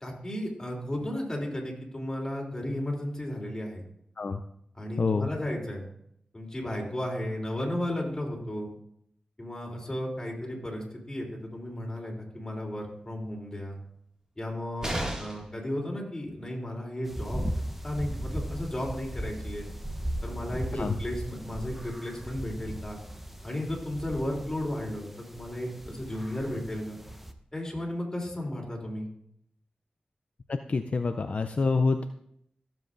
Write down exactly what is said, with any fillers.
का की अ, होतो ना कधी-कधी की तुम्हाला घरी इमर्जन्सी झालेली आहे हां. आणि हो. तुम्हाला जायचंय. तुमची बायको आहे, नवं-नवं लग्न होतो किंवा असं काहीतरी परिस्थिती येते, तर तुम्ही म्हणाले का की मला वर्क फ्रॉम होम द्या. या मग अ, कधी होतं ना की नाही मला हे जॉब आत्ता नाही मतलब असं जॉब नाही करायची आहे. तर मला एक हां. रिप्लेसमेंट माझं एक रिप्लेसमेंट भेटेल का? आणि जर तुमचं वर्कलोड वाढलं, तर तुम्हाला एक असं ज्युनियर भेटेल का? त्या हिशोबाने मग कसं सांभाळता तुम्ही? नक्कीच. हे बघा असं होत